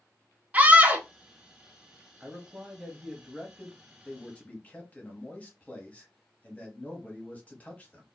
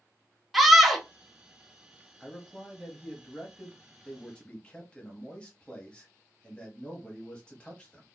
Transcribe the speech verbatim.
I replied that he had directed they were to be kept in a moist place and that nobody was to touch them.